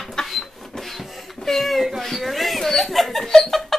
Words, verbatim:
Oh my god, you're so retarded.